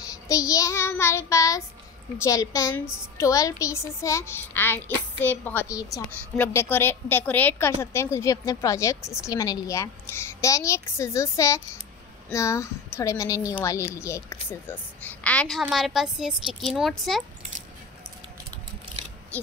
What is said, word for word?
तो ये है हमारे पास जेल पेन्स, ट्वेल्व पीसेस है एंड इससे बहुत ही अच्छा हम लोग डेकोरेट डेकोरेट कर सकते हैं कुछ भी अपने प्रोजेक्ट्स, इसलिए मैंने लिया है। देन ये एक सिजर्स है, थोड़े मैंने न्यू वाली लिए एक सिजर्स। एंड हमारे पास ये स्टिकी नोट्स है,